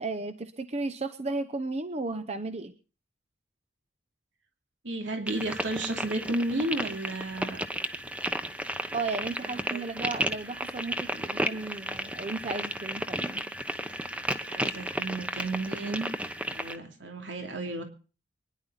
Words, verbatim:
آه، تفتكري الشخص ده هيكون مين وهتعملي ايه؟ ايه، هل بايدي اختار الشخص ده يكون مين ولا؟ اه يعني انت حاسه ان لو ده لو ده حصل ممكن تبقي مكان مين يعني، او انت عايزه تكوني مكان مين؟ عايزة اكون مكان مين؟ لا، سؤال محير قوي.